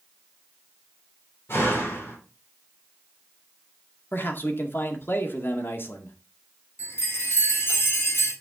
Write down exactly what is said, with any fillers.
Perhaps we can find play for them in Iceland.